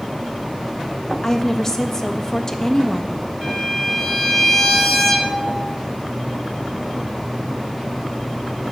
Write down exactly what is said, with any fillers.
I have never said so before to anyone.